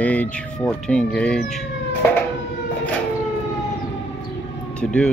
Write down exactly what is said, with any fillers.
Gauge, fourteen gauge. To do